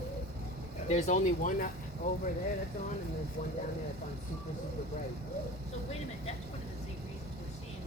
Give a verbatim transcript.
There's only one over there that's on, and there's one down there that's on super, super bright. So wait a minute, that's one of the same reasons we're seeing